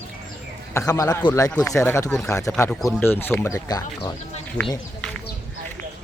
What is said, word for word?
เข้ามาแล้วกดไลค์กดแชร์นะครับทุกคนค่ะจะพาทุกคนเดินชมบรรยากาศก่อนอยู่นี่